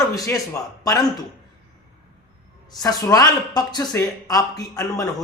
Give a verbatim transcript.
विशेष बात, परंतु ससुराल पक्ष से आपकी अनबन हो